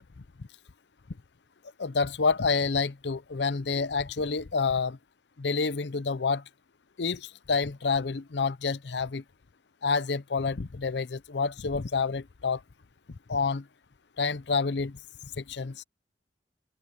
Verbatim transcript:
Uh, that's what I like to when they actually uh, delve into the what if time travel, not just have it as a polite device. What's your favorite talk on time travel in fictions?